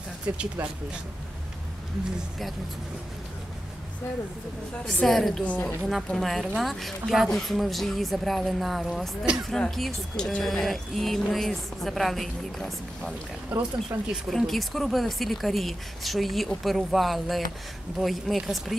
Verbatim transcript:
Це в четвер вийшло. Угу. В п'ятницю. В середу вона померла, в п'ятницю ми вже її забрали на Ростин, Франківськ, і ми забрали її якраз і попали в Київ. Ростин, Франківську робили? Франківську робили всі лікарі, що її оперували, бо ми якраз приїхали.